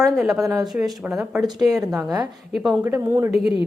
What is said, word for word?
குழந்தை இல்லை பதினாலு வருஷம் வேஸ்ட் பண்ணாதான் படிச்சுட்டே இருந்தாங்க. இப்போ அவங்ககிட்ட மூணு டிகிரி